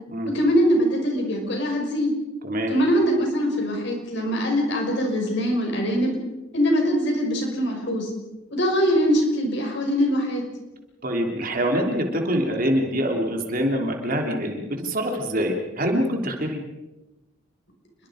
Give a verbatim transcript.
إمم، وكمان النباتات اللي بياكلها هتزيد. تمام. كمان عندك مثلا في الواحات لما قلت أعداد الغزلان والأرانب النباتات زادت بشكل ملحوظ، وده غير يعني شكل البيئة حوالين الواحات. طيب الحيوانات اللي بتاكل الأرانب دي أو الغزلان لمّا أكلها بيقل، بتتصرّف إزاي؟ هل ممكن تختفي؟